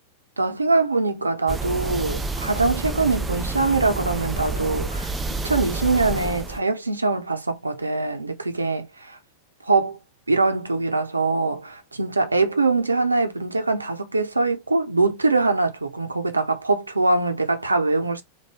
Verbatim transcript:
나 생각해보니까 나도 가장 최근에 본 시험이라 그러면 나도 이천이십 년에 자격증 시험을 봤었거든. 근데 그게 법 이런 쪽이라서 진짜 에이포 용지 하나에 문제가 한 다섯 개 써있고 노트를 하나 줘. 그럼 거기다가 법 조항을 내가 다 외운 걸